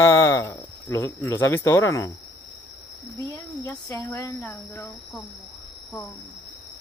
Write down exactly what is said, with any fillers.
¿Los, los ha visto ahora o no? Bien, ya se juegan la droga como con